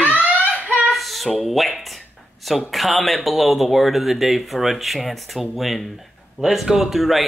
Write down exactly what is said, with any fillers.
Sweat. So comment below the word of the day for a chance to win. Let's go through right